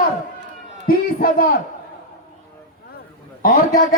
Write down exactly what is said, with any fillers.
तीस हजार और क्या